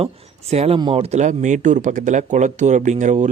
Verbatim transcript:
சேலம் மாவட்டத்தில் மேட்டூர் பக்கத்தில் கொளத்தூர் அப்படிங்கிற ஊரில்